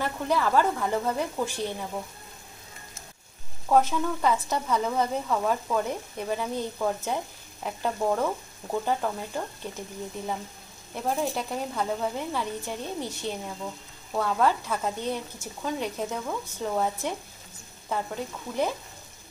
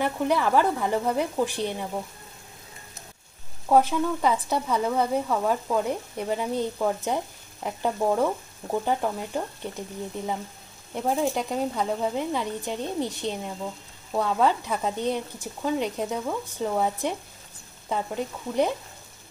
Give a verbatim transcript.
খুলে আবারও ভালোভাবে কষিয়ে নেব। কষানোর কাজটা ভালোভাবে হওয়ার পরে এবার আমি এই পর্যায়ে একটা বড় গোটা টমেটো কেটে দিয়ে দিলাম। এবারও এটাকে আমি ভালোভাবে নাড়িয়ে চাড়িয়ে মিশিয়ে নেব ও আবার ঢাকা দিয়ে কিছুক্ষণ রেখে দেব স্লো আঁচে। তারপরে খুলে